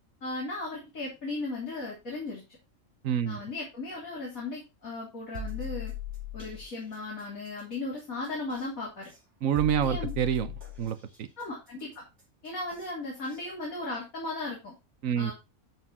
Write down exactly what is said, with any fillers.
ஆ நான் அவர்கிட்ட எப்படின்னு வந்து தெரிஞ்சிருச்சு. நான் ம். வந்து எப்பவுமே வந்து ஒரு சண்டை அ போடுற வந்து ஒரு விஷயம் தான் நானு அப்படின்னு ஒரு சாதாரணமா தான் பார்ப்பாரு. முழுமையா அவருக்கு ஏன் தெரியும், உங்கள பத்தி. ஆமா, கண்டிப்பா. ஏன்னா வந்து அந்த சண்டையும் வந்து ஒரு அர்த்தமா தான் இருக்கும். ஆ ம்.